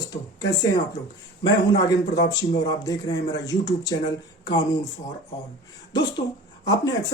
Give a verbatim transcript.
दोस्तों कैसे हैं आप लोग। मैं हूं नागेंद्र प्रताप सिंह और आप देख रहे हैं मेरा यूट्यूब चैनल कानून फॉर ऑल। दोस्तों आपने अक्सर